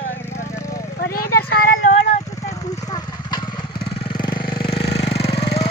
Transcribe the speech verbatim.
और इधर सारा लोड हो चुका है भूसा।